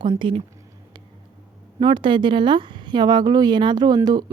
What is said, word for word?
ಕೇಳ್ಕೊತೀನಿ. ನೋಡ್ತಾ ಇದ್ದೀರಲ್ಲ, ಯಾವಾಗಲೂ ಏನಾದರೂ ಒಂದು